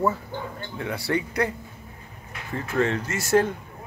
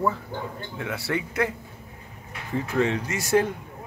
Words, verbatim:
del aceite, filtro del diésel.